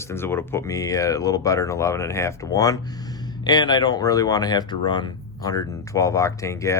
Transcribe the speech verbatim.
It would have put me at a little better than eleven and a half to one. And I don't really want to have to run one hundred twelve octane gas.